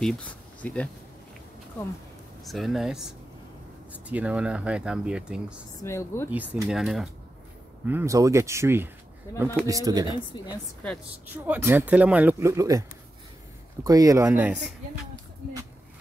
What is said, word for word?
Peeps, see it there? Come. So very nice. Still on a white and beer things. Smell good. East Indian, you know. Mm, so we get three. Let me put this together. Sweet and scratch throat. Yeah, tell them man, look, look, look there. Look how yellow and nice.